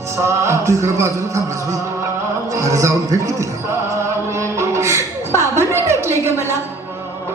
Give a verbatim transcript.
तू इकडे बाजूला थांबलास मी. अरे जाऊन भेट की तिला. बाबा नाही भेटले ग मला.